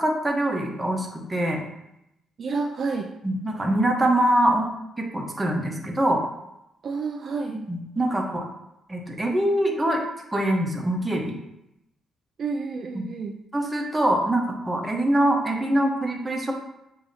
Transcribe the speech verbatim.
使った料理が美味しくて、ニラ、はい。なんかニラ玉を結構作るんですけど、ああ、はい。なんかこう、えっと、エビを結構入れるんですよ、むきエビ。うんうんうんうん。そうすると、なんかこう、エビの、エビのプリプリ食